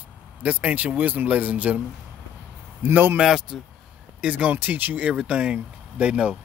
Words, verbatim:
That's ancient wisdom, ladies and gentlemen. No master is going to teach you everything they know.